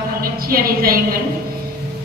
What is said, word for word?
Chiari Zaiman